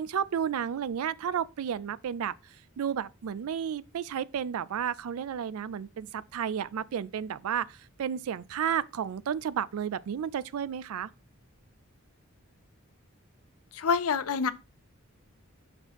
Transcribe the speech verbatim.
ชอบดูหนังอะไรเงี้ยถ้าเราเปลี่ยนมาเป็นแบบดูแบบเหมือนไม่ไม่ใช้เป็นแบบว่าเขาเรียกอะไรนะเหมือนเป็นซับไทยอะมาเปลี่ยนเป็นแบบว่าเป็นเสียงพากย์ของต้นฉบับเลยแบบนี้มันจะช่วยไหมคะช่วยเยอะเลยนะ